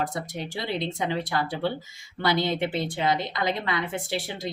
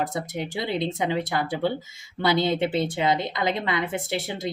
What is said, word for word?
WhatsApp చేయొచ్చు. Readings అనేవి chargeable, money అయితే పే చేయాలి. అలాగే మేనిఫెస్టేషన్